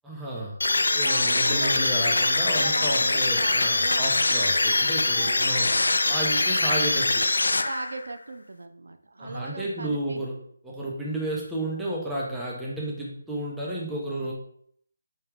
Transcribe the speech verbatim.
ఆహా! అదేలెండి. ముద్దలు ముద్దలుగా రాకుండా అంతా ఒకే ఆ! సాఫ్ట్‌గా వస్తాయి. అంటే ఇప్పుడు మనం ఆగితే సాగేటట్టు. సాగేటట్టు ఉంటదనమాట. ఆహా! అలా అంటే మేము ఇప్పుడు కలిపి ఒకరు, ఒకరు పిండి వేస్తూ ఉంటే ఒకరు ఆ గ గంటెని తిప్పుతూ ఉంటారు. ఇంకొకరు